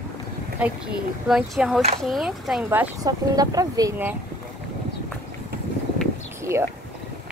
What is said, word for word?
Aqui, plantinha roxinha que tá embaixo, só que não dá pra ver, né? Aqui, ó.